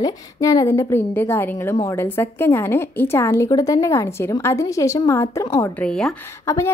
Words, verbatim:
ഞാൻ അതിൻ്റെ പ്രിൻറ്റ് കാര്യങ്ങൾ മോഡൽസൊക്കെ ഞാൻ ഈ ചാനലിൽ കൂടെ തന്നെ കാണിച്ചു തരും. അതിനുശേഷം മാത്രം ഓർഡർ ചെയ്യുക. അപ്പോൾ ഞാൻ